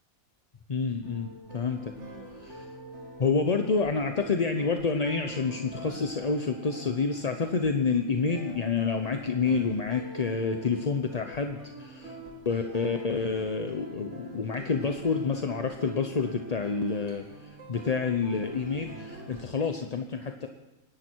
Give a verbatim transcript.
امم امم فهمتك. هو برضو انا اعتقد يعني برضو انا ايه عشان مش متخصص قوي في القصة دي، بس اعتقد ان الايميل يعني لو معاك ايميل ومعاك آه، تليفون بتاع حد آه، ومعاك الباسورد مثلا وعرفت الباسورد بتاع ال بتاع الايميل، انت خلاص انت ممكن حتى